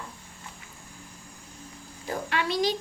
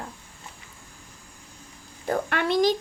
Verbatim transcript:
তো আমি